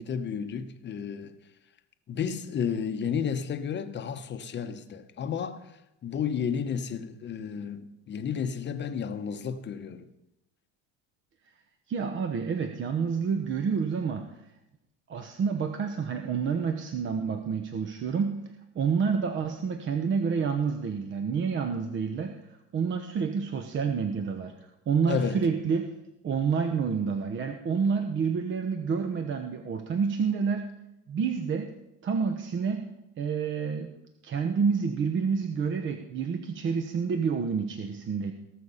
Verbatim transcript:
büyüdük. Biz yeni nesle göre daha sosyaliz de. Ama bu yeni nesil, yeni nesilde ben yalnızlık görüyorum. Ya abi evet yalnızlığı görüyoruz ama aslına bakarsan hani onların açısından bakmaya çalışıyorum. Onlar da aslında kendine göre yalnız değiller. Niye yalnız değiller? Onlar sürekli sosyal medyadalar. Onlar Evet. sürekli online oyundalar. Yani onlar birbirlerini görmeden bir ortam içindeler. Biz de tam aksine eee, kendimizi birbirimizi görerek birlik içerisinde bir oyun içerisinde